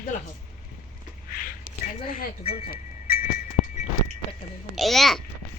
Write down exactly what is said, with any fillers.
একবারে খাই একটু জল খাও